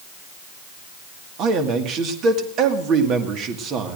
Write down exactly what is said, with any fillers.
I am anxious that every member should sign.